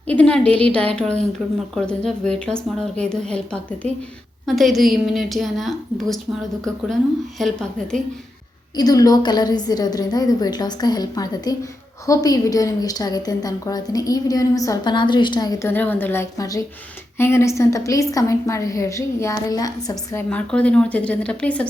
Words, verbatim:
ಇದನ್ನು daily diet ಒಳಗೆ include ಮಾಡ್ಕೊಳ್ಳೋದ್ರಿಂದ ವೆಯ್ಟ್ ಲಾಸ್ ಮಾಡೋರಿಗೆ ಇದು ಹೆಲ್ಪ್ ಆಗ್ತೈತಿ ಮತ್ತು ಇದು ಇಮ್ಯುನಿಟಿಯನ್ನು ಬೂಸ್ಟ್ ಮಾಡೋದಕ್ಕೆ ಕೂಡ ಹೆಲ್ಪ್ ಆಗ್ತೈತಿ. ಇದು ಲೋ ಕ್ಯಾಲರೀಸ್ ಇರೋದ್ರಿಂದ ಇದು ವೆಯ್ಟ್ ಲಾಸ್ಗೆ ಹೆಲ್ಪ್ ಮಾಡ್ತೈತಿ. ಹೋಪ್ ಈ ವಿಡಿಯೋ ನಿಮ್ಗೆ ಇಷ್ಟ ಆಗೈತೆ ಅಂತ ಅಂದ್ಕೊಳ್ತೀನಿ. ಈ ವಿಡಿಯೋ ನಿಮ್ಗೆ ಸ್ವಲ್ಪನಾದರೂ ಇಷ್ಟ ಆಗಿತ್ತು ಅಂದರೆ ಒಂದು ಲೈಕ್ ಮಾಡಿರಿ. ಹೆಂಗೆ ಅನ್ನಿಸ್ತು ಅಂತ ಪ್ಲೀಸ್ ಕಮೆಂಟ್ ಮಾಡಿ ಹೇಳ್ರಿ. ಯಾರೆಲ್ಲ ಸಬ್ಸ್ಕ್ರೈಬ್ ಮಾಡ್ಕೊಳ್ಳೋದೇ ನೋಡ್ತಿದ್ರಿ ಅಂದರೆ ಪ್ಲೀಸ್ ಸಬ್ಸ್ಕ್ರೈಬ್